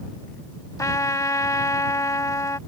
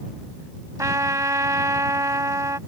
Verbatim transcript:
(no speech)